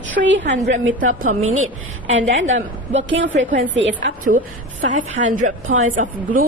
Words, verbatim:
three hundred meters per minute, and then the working frequency is up to five hundred points of glucose